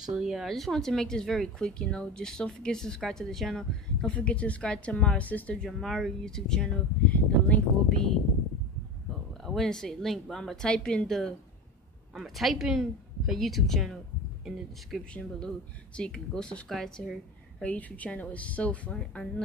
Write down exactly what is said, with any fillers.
So yeah, I just wanted to make this very quick, you know. Just don't forget to subscribe to the channel. Don't forget to subscribe to my sister Jamari YouTube channel. The link will be, well, I wouldn't say link, but I'm gonna type in the, I'm gonna type in her YouTube channel in the description below, so you can go subscribe to her. Her YouTube channel is so fun. I know